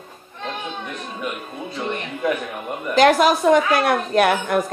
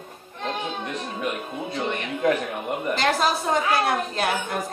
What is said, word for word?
This is really cool, Julie. You guys are gonna love that. There's also a thing of yeah. I was.